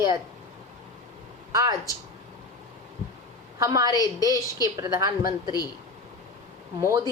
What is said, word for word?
आज हमारे देश के प्रधानमंत्री मोदी